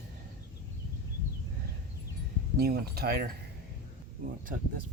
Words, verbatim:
New one tighter. You want to tuck this